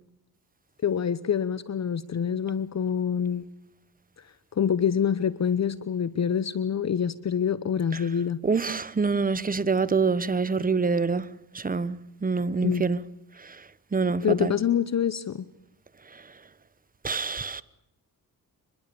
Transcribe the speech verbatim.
Qué guay, es que además cuando los trenes van con, con poquísima frecuencia es como que pierdes uno y ya has perdido horas de vida. Uf, no, no, es que se te va todo, o sea, es horrible, de verdad. O sea, no, un infierno. No, no, ¿Pero fatal. te pasa mucho eso?